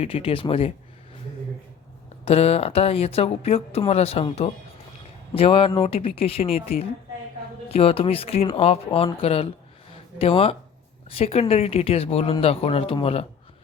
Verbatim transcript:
T T एसमध्ये. तर आता याचा उपयोग तुम्हाला सांगतो. जेव्हा नोटिफिकेशन येतील किंवा तुम्ही स्क्रीन ऑफ ऑन कराल तेव्हा सेकंडरी टी टी एस बोलून दाखवणार तुम्हाला.